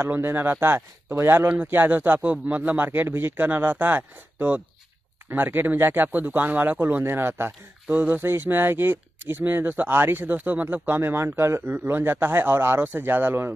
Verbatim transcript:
Loan देना रहता है। तो बाजार लोन में क्या है दोस्तों, आपको मतलब मार्केट विजिट करना रहता है, तो मार्केट में जाके आपको दुकान वालों को लोन देना रहता है। तो दोस्तों इसमें है कि इसमें दोस्तों आर ई से दोस्तों मतलब कम अमाउंट का लोन जाता है और आर ओ से ज़्यादा लोन